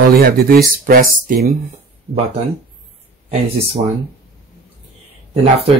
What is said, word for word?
All you have to do is press Steam button, and this is one. Then after